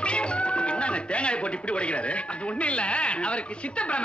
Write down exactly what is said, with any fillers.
என்னங்க தேங்காய் போட்டு இப்படி உடைக்கிறாரு? அது ஒண்ணு இல்ல, அவருக்கு சித்த